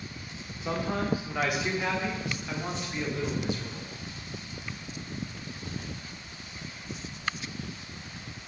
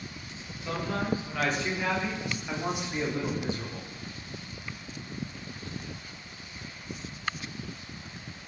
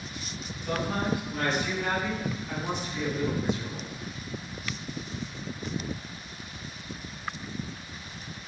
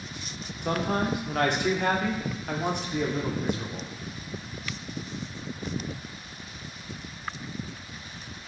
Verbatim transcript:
Sometimes, when I was too happy, I wanted to be a little miserable.